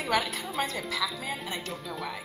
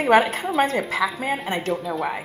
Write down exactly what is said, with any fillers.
About it, it kind of reminds me of Pac-Man, and I don't know why.